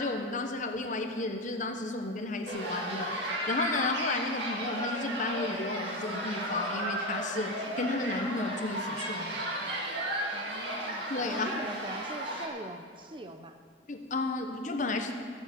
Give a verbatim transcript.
就我们当时还有另外一批人，就是当时是我们跟他一起玩的。然后呢，后来那个朋友他就是搬回了我们这个地方，因为他是跟她的男朋友住一起去的。对，然后是舍友室友嘛？就嗯，就本来是。